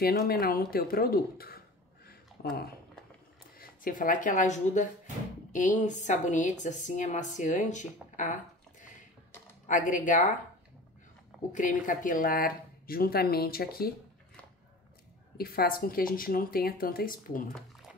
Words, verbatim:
fenomenal no teu produto. Ó, sem falar que ela ajuda em sabonetes, assim, amaciante, a agregar o creme capilar juntamente aqui e faz com que a gente não tenha tanta espuma.